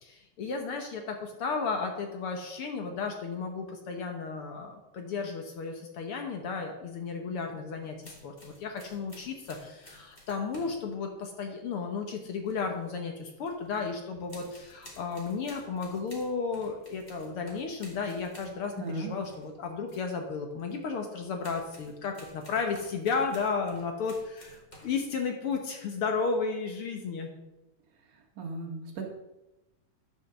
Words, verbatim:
И я, знаешь, я так устала от этого ощущения, вот, да, что не могу постоянно поддерживать свое состояние, да, из-за нерегулярных занятий спортом. Вот я хочу научиться тому, чтобы вот постоя ну, научиться регулярному занятию спорту, да, и чтобы вот, а, мне помогло это в дальнейшем, да, и я каждый раз не Так. переживала, что вот, а вдруг я забыла. Помоги, пожалуйста, разобраться, и вот как вот направить себя, да, на тот истинный путь здоровой жизни. А, спа